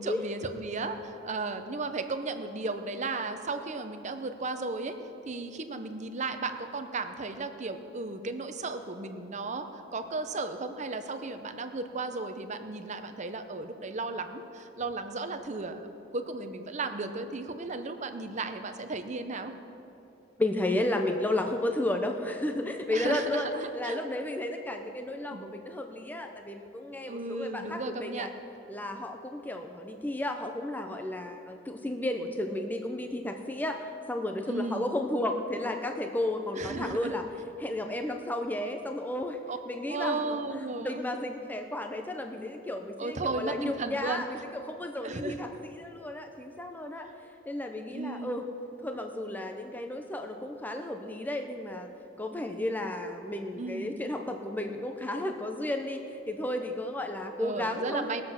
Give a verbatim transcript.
Trộm vía, trộm vía. Ờ, nhưng mà phải công nhận một điều đấy là sau khi mà mình đã vượt qua rồi ấy, thì khi mà mình nhìn lại bạn có còn cảm thấy là, kiểu, ừ, cái nỗi sợ của mình nó có cơ sở không? Hay là sau khi mà bạn đã vượt qua rồi thì bạn nhìn lại bạn thấy là, ở lúc đấy lo lắng, lo lắng rõ là thừa, cuối cùng thì mình vẫn làm được thôi, thì không biết là lúc bạn nhìn lại thì bạn sẽ thấy như thế nào? Mình thấy ấy là mình lo lắng không có thừa đâu. Mình nói thật luôn là lúc đấy mình thấy tất cả những cái nỗi lo của mình nó hợp lý á, tại vì mình cũng nghe một số người bạn Ừm, đúng khác rồi, của công mình nhận. á, là họ cũng, kiểu, họ đi thi á, họ cũng là, gọi là, ờ, cựu sinh viên của trường mình đi, cũng đi thi thạc sĩ á, xong rồi nói chung là họ cũng Ừm. không thuộc, thế là các thầy cô còn nói thẳng luôn là "Hẹn gặp em năm sau nhé." Xong rồi, ôi, mình nghĩ là Ồ! mình mà dịch cái quả đấy chắc là mình sẽ, kiểu, mình Ôi sẽ, kiểu, thôi, gọi mất là, tinh nhục thần luôn. nhã, mình sẽ, kiểu, không bao giờ đi thi thạc sĩ nữa luôn á, chính xác luôn á. Nên là mình nghĩ là, ừ, Ừm. thôi mặc dù là những cái nỗi sợ nó cũng khá là hợp lý đấy, nhưng mà có vẻ như là mình cái Ừm. chuyện học tập của mình mình cũng khá là có duyên đi, thì thôi thì cứ, gọi là, cố Ờ, gắng rất là thôi. may